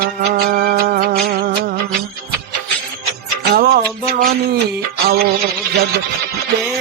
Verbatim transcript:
આવો ભવાની આવો જગ